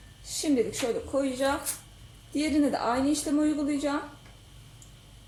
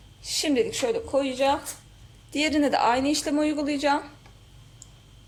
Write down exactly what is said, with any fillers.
Şimdilik şöyle koyacağım. Diğerine de aynı işlemi uygulayacağım.